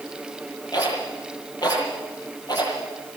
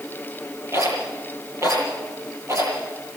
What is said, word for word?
(no speech)